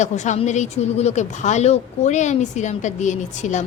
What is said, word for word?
দেখো সামনের এই চুলগুলোকে ভালো করে আমি সিরামটা দিয়ে নিচ্ছিলাম।